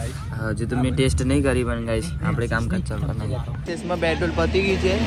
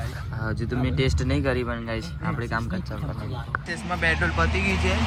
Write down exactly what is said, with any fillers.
હજુ તો મેં ટેસ્ટ નહીં કરી પણ ગાઈસ આપણે કામ કાજ ચાલુ કરવાનું. ટેસ્ટમાં પેટ્રોલ પતી ગઈ છે